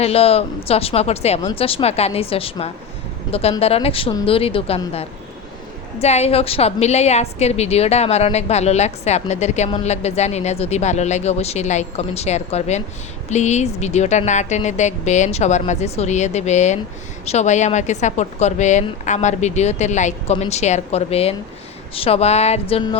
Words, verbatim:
হলো চশমা পড়ছে, এমন চশমা, কানি চশমা। দোকানদার অনেক সুন্দরী দোকানদার। যাই হোক, সব মিলাই আজকের ভিডিওটা আমার অনেক ভালো লাগছে। আপনাদের কেমন লাগবে জানি না। যদি ভালো লাগে অবশ্যই লাইক কমেন্ট শেয়ার করবেন। প্লিজ ভিডিওটা না টেনে দেখবেন, সবার মাঝে ছড়িয়ে দেবেন। সবাই আমাকে সাপোর্ট করবেন, আমার ভিডিওতে লাইক কমেন্ট শেয়ার করবেন। সবার জন্য